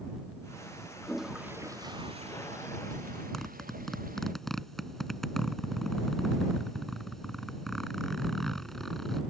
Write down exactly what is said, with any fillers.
(no speech)